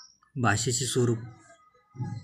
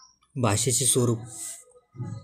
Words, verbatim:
भाषेचे स्वरूप